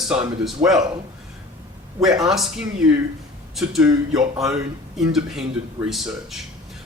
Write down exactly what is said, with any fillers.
assignment as well, we're asking you to do your own independent research.